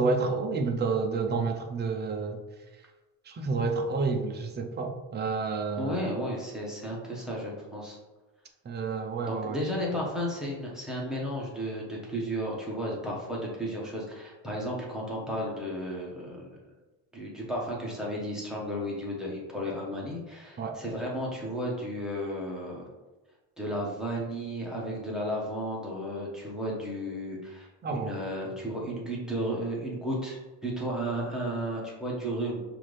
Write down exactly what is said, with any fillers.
doit être horrible de- de- d'en mettre de. Je crois que ça doit être horrible, je sais pas. Euh, Ouais, ouais, c'est, c'est un peu ça, je pense. euh, ouais, Donc, ouais, ouais. déjà, les parfums, c'est une, c'est un mélange de, de plusieurs, tu vois, parfois de plusieurs choses. Par exemple, quand on parle de, du, du parfum que je t'avais dit, Stronger With You de Emporio Armani, Ouais. c'est vraiment, tu vois, du, euh, de la vanille avec de la lavande, euh, tu vois, du, Ah une, bon? euh, tu vois, une goutte de, euh, une goutte, plutôt un, un, tu vois, du rhum.